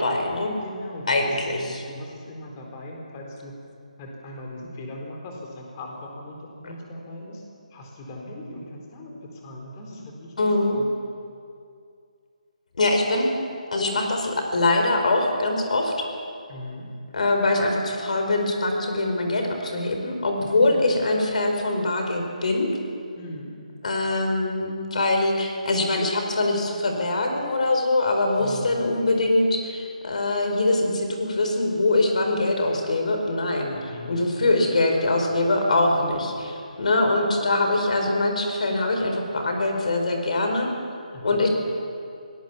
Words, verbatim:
Weil Oh, genau, richtig. Also, eigentlich du hast es immer dabei, falls du halt einmal diesen Fehler gemacht hast, dass dein Kartenvorgabe nicht nicht dabei ist, hast du dein Handy und kannst damit bezahlen und das ist halt richtig Mhm. cool. Ja, ich bin also, ich mache das l leider auch ganz oft, Mhm. äh, weil ich einfach zu faul bin, zur Bank zu gehen und mein Geld abzuheben, obwohl ich ein Fan von Bargeld bin. Mhm. Ähm, weil also, ich meine, ich habe zwar nichts zu verbergen oder so, aber muss denn Mhm. unbedingt, äh, jedes Institut wissen, wo ich wann Geld ausgebe? Nein. Und Ne, wofür ich Geld ausgebe? Auch nicht, ne? Und da habe ich also, in manchen Fällen habe ich einfach Bargeld sehr, sehr gerne und Mhm. ich